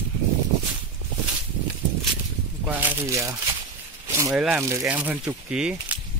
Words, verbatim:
Hôm qua thì mới làm được em hơn chục ký.